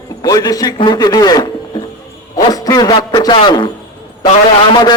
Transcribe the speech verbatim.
বৈদেশিক নীতি দিয়ে অস্থির রাখতে চান, তাহলে আমাদের